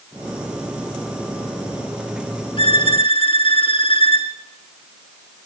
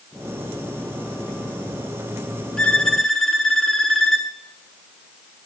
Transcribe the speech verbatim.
(no speech)